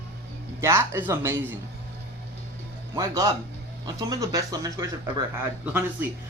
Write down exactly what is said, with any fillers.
That is amazing. My God. That's one of the best lemon squares I've ever had, honestly.